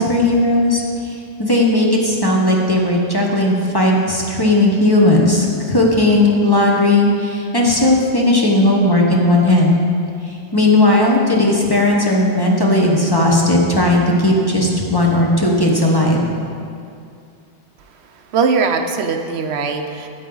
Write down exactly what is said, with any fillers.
superheroes, they make it sound like they were juggling five screaming humans, cooking, laundry, and still finishing homework in one hand. Meanwhile, today's parents are mentally exhausted trying to keep just one or two kids alive. Well, you're absolutely right.